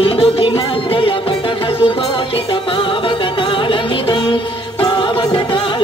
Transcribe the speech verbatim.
पावक तालमिदं पावक ताल